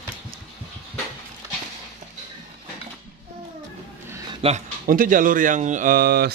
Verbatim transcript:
Nah, untuk jalur yang uh,